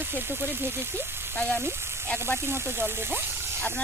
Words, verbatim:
সেদ্ধ করে ভেজেছি, তাই আমি এক বাটি মতো জল দেব। আপনারা